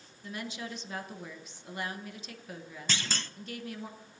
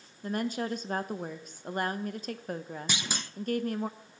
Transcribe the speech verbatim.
The men showed us about the works, allowing me to take photographs, and gave me a more